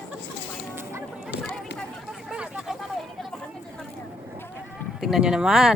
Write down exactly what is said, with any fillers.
Tingnan nyo naman.